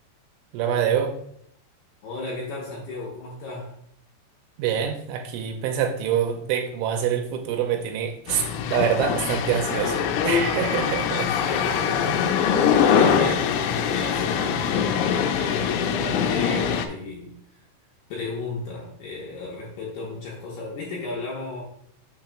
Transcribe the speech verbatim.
Hola, Madeo. Hola, ¿qué tal, Santiago? ¿Cómo estás? Bien, aquí pensativo de cómo va a ser el futuro me tiene, la verdad, bastante ansioso. Siempre hay preguntas eh, respecto a muchas cosas. Viste que hablamos